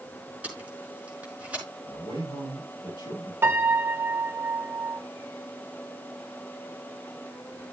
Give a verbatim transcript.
On the way home, the children